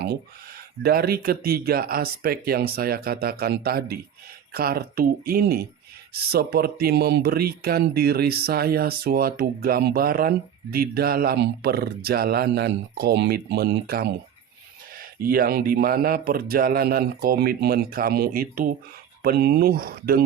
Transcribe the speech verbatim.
Dari ketiga aspek yang saya katakan tadi, kartu ini seperti memberikan diri saya suatu gambaran di dalam perjalanan komitmen kamu. Yang dimana perjalanan komitmen kamu itu penuh dengan